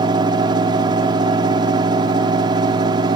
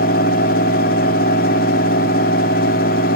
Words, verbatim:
(no speech)